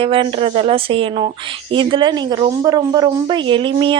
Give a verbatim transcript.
தேவைன்றதெல்லாம் செய்யணும். இதில் நீங்கள் ரொம்ப ரொம்ப ரொம்ப எளிமையாக